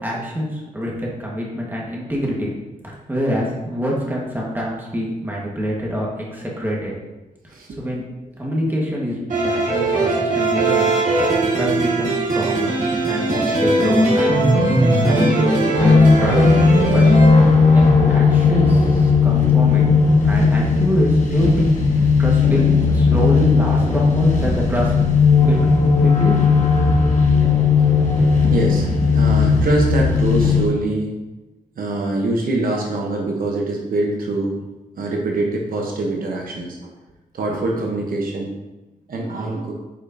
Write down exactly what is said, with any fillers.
Actions reflect commitment and integrity, whereas words can sometimes be manipulated or exaggerated. So, when communication is balanced consistently, trust becomes stronger and more stable over time. Communication adds trust, but when actions conform it and accuracy, do you think trust will slowly last longer than the trust will quickly? Yes, uh, trust that grows slowly uh, usually lasts longer because it is built through uh, repetitive positive interactions, thoughtful communication, and ongoing